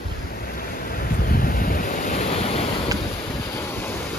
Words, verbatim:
(no speech)